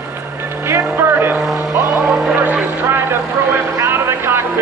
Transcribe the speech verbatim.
Inverted. All the person trying to throw him out of the cockpit.